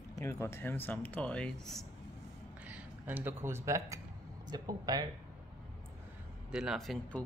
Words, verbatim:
We got him some toys. And look who's back. The Pooh Bear. The laughing Pooh